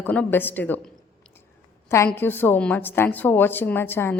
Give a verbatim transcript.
Best ಇದು. Thank you so much. Thanks for watching my channel.